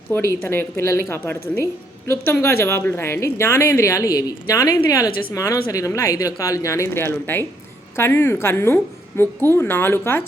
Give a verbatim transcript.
కోడి తన యొక్క పిల్లల్ని కాపాడుతుంది. క్లుప్తంగా జవాబులు రాయండి. జ్ఞానేంద్రియాలు ఏవి? జ్ఞానేంద్రియాలు వచ్చేసి మానవ శరీరంలో ఐదు రకాల జ్ఞానేంద్రియాలు ఉంటాయి. కన్ కన్ను, ముక్కు, నాలుక,